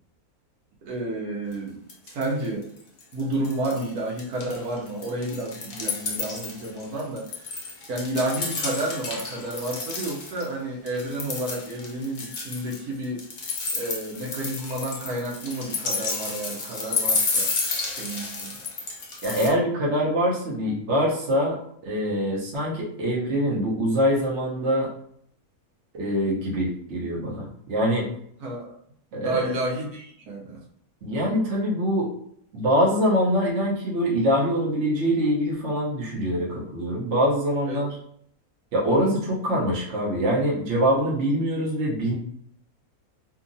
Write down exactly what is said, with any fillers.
Ee, sence bu durum var mı? İlahi kader var mı? Oraya biraz yani devam ediyorum oradan da. Yani ilahi bir kader mi var? Kader varsa da yoksa hani evren olarak evrenin içindeki bir e, mekanizmadan kaynaklı mı bir kader var yani? Kader varsa senin için. Yani eğer bir kader varsa bir varsa e, sanki evrenin bu uzay zamanda e, gibi geliyor bana. Yani Ha, daha e, ilahi değil yani. yani tabii bu bazı zamanlar inan ki böyle ilahi olabileceğiyle ilgili falan düşüncelere kapılıyorum. Bazı Evet. zamanlar ya orası çok karmaşık abi. Yani cevabını bilmiyoruz ve bil,